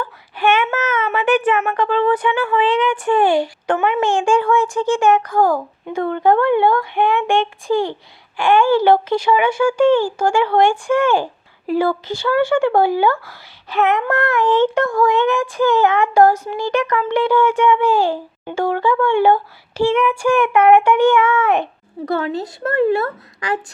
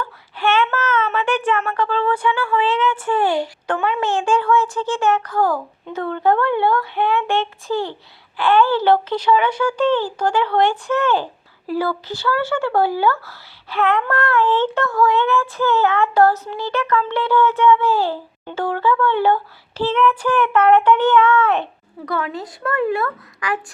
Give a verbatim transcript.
হ্যাঁ মা, আমাদের জামা কাপড় গোছানো হয়ে গেছে। তোমার মেয়েদের হয়েছে কি দেখো। দুর্গা বলল, হ্যাঁ দেখছি। এই লক্ষ্মী সরস্বতী, তোদের হয়েছে? লক্ষ্মী সরস্বতী বলল, হ্যাঁ মা, এই তো হয়ে গেছে, আর দশ মিনিটে কমপ্লিট হয়ে যাবে। দুর্গা বলল, ঠিক আছে, তাড়াতাড়ি আয়। গণেশ বলল, আচ্ছা